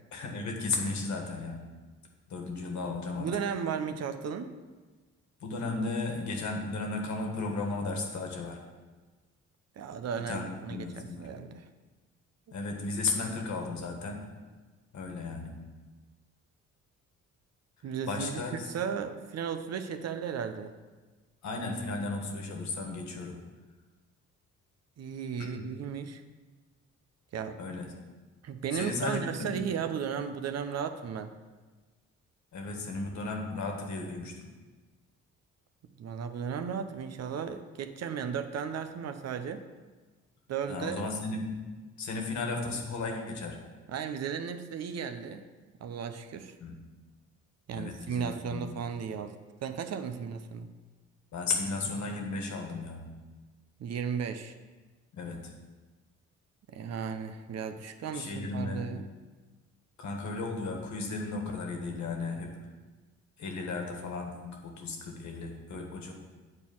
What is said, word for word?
Evet, kesinleşti zaten ya. Dördüncü yılda alacağım Bu artık. dönem var mı hiç hastalığın? Bu dönemde geçen dönemde kanal programlama dersi daha acaba. Ya da Bir önemli tane onu geçersin herhalde. evet, vizesinden kırk aldım zaten. Öyle yani. Vizesinden Başka kırksa final otuz beş yeterli herhalde. aynen finalden otuz beş alırsam geçiyorum. İyi, iyi, iyiymiş. Ya Öyle. benim Senin şu an sadece dersler iyi ya, bu dönem bu dönem rahatım ben. evet, senin bu dönem rahattı diye duymuştum. Valla bu dönem rahatım, inşallah geçeceğim yani, dört tane dersim var sadece. Ha, o zaman Dörde senin senin final haftası kolay geçer. aynen, vizelerin hepsi de iyi geldi. Allah'a şükür. Hı. Yani Evet, güzel. simülasyonda falan da iyi aldık. Sen kaç aldın simülasyonda? Ben simülasyondan yirmi beş aldım ya. yirmi beş. Evet. Yani biraz düşük almışsın Şeydim fazla ya. mi? Kanka öyle oldu ya. Quizlerim de o kadar iyi değil yani. Hep ellilerde falan. otuz, kırk, elli. Öyle hocam.